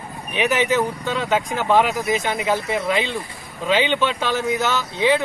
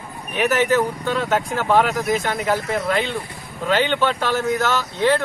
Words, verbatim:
ఏదైతే ఉత్తర దక్షిణ భారతదేశాన్ని కలిపే రైలు రైలు పట్టాల మీద ఏడు